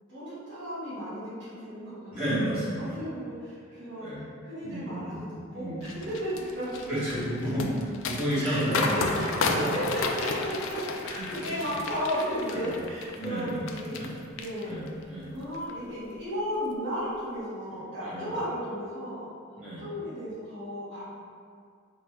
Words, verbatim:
뿌듯함이 많이 느껴지는 것 네 같아요. 맞습니다. 그리고 그런 네. 흔히들 음. 말하는 복? 음. 그런 그렇죠. 복부. 복부의 시작부터. 그게 막 다가오는데 네. 그런 네. 네. 네. 아 이게 이런 문화를 통해서 그러니까 네. 음악을 통해서 네. 한국에 대해서 더 가